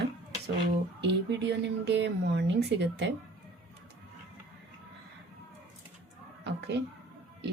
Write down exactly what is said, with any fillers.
So ಈ video ನಿಮಗೆ morning ಸಿಗುತ್ತೆ. ಓಕೆ,